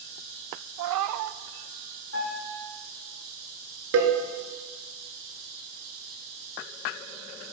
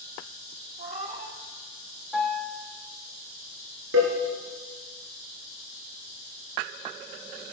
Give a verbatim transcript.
(no speech)